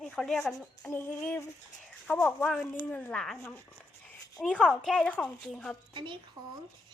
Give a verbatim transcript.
นี่เขาเรียกกันอันนี้เขาบอกว่าอันนี้เงินล้านครับอันนี้ของแท้หรือของจริงครับอันนี้ของ